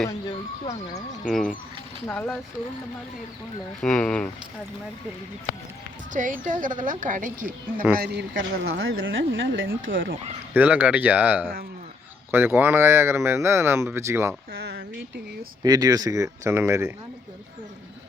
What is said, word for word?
கொஞ்சம் விற்குவாங்க. ம் நல்லா சுருண்ட மாதிரி இருக்கும்ல, ம் அது மாதிரி தெரிஞ்சிச்சு. ஸ்ட்ரைட் ஆகிறதெல்லாம் கடைக்கு இந்த மாதிரி இருக்கிறதெல்லாம் இதில் இன்னும் லென்த் வரும். இதெல்லாம் கிடைக்கா? ஆமாம். கொஞ்சம் கோணகாயாகிற மாதிரி இருந்தால் அதை நம்ம பிச்சுக்கலாம் வீட்டுக்கு யூஸ் வீட்டு யூஸுக்கு சொன்ன மாதிரி.